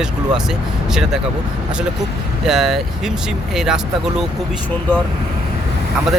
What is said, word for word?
দেশগুলো আছে সেটা দেখাবো। আসলে খুব হিমশিম এই রাস্তাগুলো, খুবই সুন্দর। আমাদের